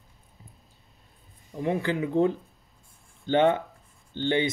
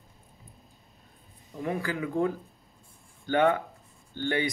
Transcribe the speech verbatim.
وممكن نقول لا ليس